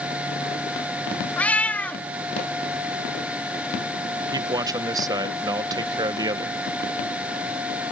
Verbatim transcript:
Keep watch on this side, and I'll take care of the other.